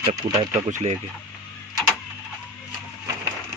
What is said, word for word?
चक्कू टाइप का कुछ लेके।